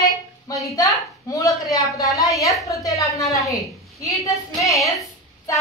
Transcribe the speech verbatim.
मग इथं मूळ क्रियापदाला यस प्रत्यय लागणार आहे. It smells